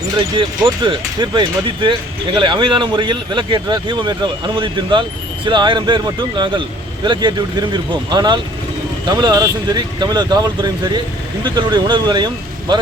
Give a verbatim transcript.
இன்றைக்கு கோர்ட்டு தீர்ப்பை மதித்து எங்களை அமைதியான முறையில் விலக்கேற்ற தீபமேற்ற அனுமதித்திருந்தால் சில ஆயிரம் பேர் மட்டும் நாங்கள் விலக்கேற்றி விட்டு திரும்பியிருப்போம். ஆனால் தமிழக அரசும் சரி, தமிழக காவல்துறையும் சரி, இந்துக்களுடைய உணர்வுகளையும்